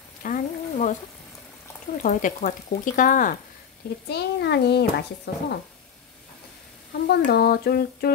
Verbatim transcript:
한 뭐 좀 더 해야 될 것 같아. 고기가 되게 찐하니 맛있어서 한 번 더 쫄, 쫄